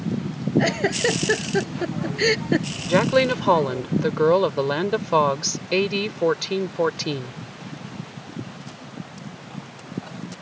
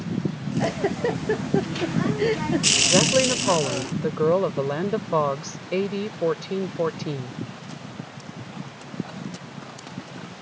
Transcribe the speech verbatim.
Jacqueline of Holland, the girl of the land of fogs, A D fourteen fourteen.